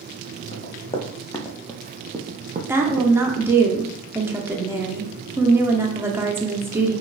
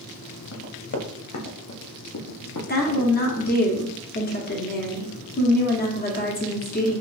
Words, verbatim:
"That will not do," interrupted Mary, who knew enough of a guardsman's duty